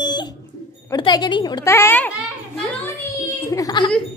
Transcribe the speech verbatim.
उड़ता है क्या नहीं उड़ता है